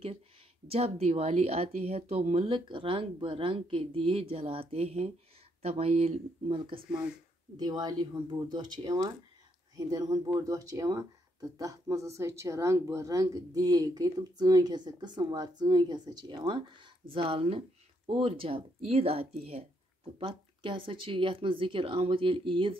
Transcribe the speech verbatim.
जब दिवाली आती है तो मुल्क रंग बरंग के दिए जलाते हैं। दपान ये मुल्कस मज दिवाली हुंद बोड़ दो हिंदन हुंद बोड़ दो तो तथ मज रंग बरंग दिए गई तुम चंग हसा किस्म वार चंग हसा जालने। और जब ईद आती है तो पत क्या जिक्र आमुत ईद